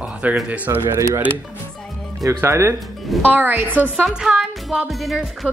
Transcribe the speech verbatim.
Oh, they're gonna taste so good. Are you ready? I'm excited. You excited? All right, so sometimes while the dinner is cooking,